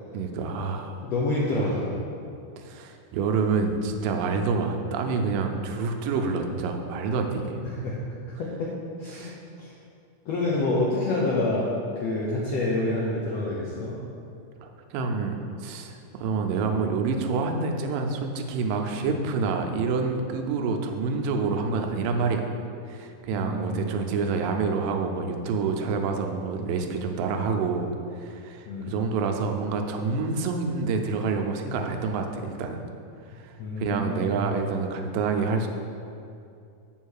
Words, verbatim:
그러니까 아, 너무 힘들어. 여름은 진짜 말도 마. 땀이 그냥 주룩주룩 흘러. 진짜 말도 안 되게. 그러면 뭐 어떻게 하다가 그 자체 요리하는 데 들어가게 됐어? 그냥 어, 내가 뭐 요리 좋아한다 했지만 솔직히 막 셰프나 이런 급으로 전문적으로 한 건 아니란 말이야. 그냥 뭐 대충 집에서 야매로 하고 뭐 유튜브 찾아봐서 뭐 레시피 좀 따라하고 그 음, 정도라서 뭔가 전문성 있는 데 들어가려고 생각 안 했던 것 같아 일단. 그냥 음, 내가 일단 간단하게 할 수,